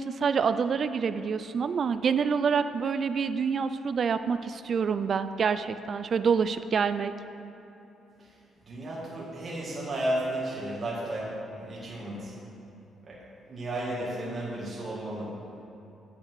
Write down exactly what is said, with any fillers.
işte sadece adalara girebiliyorsun ama genel olarak böyle bir dünya turu da yapmak istiyorum ben gerçekten. Şöyle dolaşıp gelmek. Dünya turu her insanın hayatındaki şey ya. Lifetime achievement. Ve nihai hedeflerinden birisi olmalı.